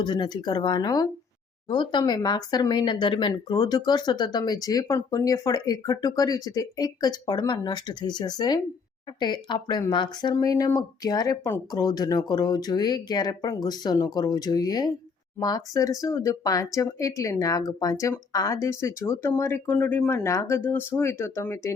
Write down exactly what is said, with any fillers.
ક્રોધ નથી કરવાનો। જો તમે માગસર મહિના દરમિયાન ક્રોધ કરશો તો તમે જે પણ પુણ્યફળ એકઠું કર્યું છે તે એક જ પળમાં નષ્ટ થઈ જશે। માટે આપણે માગસર મહિનામાં ક્યારે પણ ક્રોધ ન કરવો જોઈએ, ક્યારે પણ ગુસ્સો ન કરવો જોઈએ। માગસર સુદ પાંચમ એટલે નાગ પાંચમ। આ દિવસે જો તમારી કુંડળીમાં નાગદોષ હોય તો તમે તેને